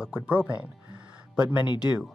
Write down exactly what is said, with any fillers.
liquid propane, but many do.